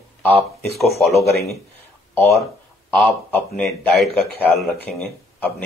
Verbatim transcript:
आप इसको फॉलो करेंगे और आप अपने डाइट का ख्याल रखेंगे, अपने